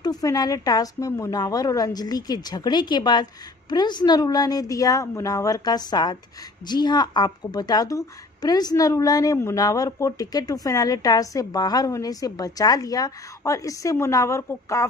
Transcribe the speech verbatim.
To finale task में मुनावर और अंजलि के झगड़े के बाद प्रिंस नरूला ने दिया मुनावर का साथ। जी हां, आपको बता दूं, प्रिंस नरूला ने मुनावर को टिकट टू फिनाले टास्क से बाहर होने से बचा लिया और इससे मुनावर को काफ़ी